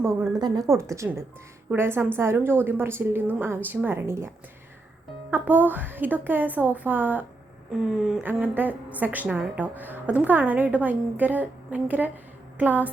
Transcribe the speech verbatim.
സംഭവങ്ങളും തന്നെ കൊടുത്തിട്ടുണ്ട്. ഇവിടെ സംസാരവും ചോദ്യം പറച്ചിലൊന്നും ആവശ്യം വരണില്ല. അപ്പോൾ ഇതൊക്കെ സോഫ അങ്ങനത്തെ സെക്ഷനാണ് കേട്ടോ. അതും കാണാനായിട്ട് ഭയങ്കര ഭയങ്കര ക്ലാസ്